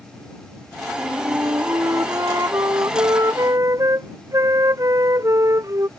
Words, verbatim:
(no speech)